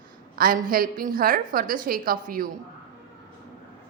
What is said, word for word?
I am helping her for the sake of you.